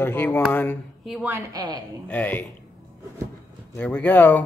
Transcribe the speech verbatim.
So he won. He won A. A. There we go.